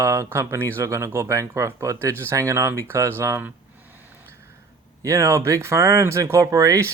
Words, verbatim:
uh, companies are gonna go bankrupt, but they're just hanging on because um, you know, big firms and corporations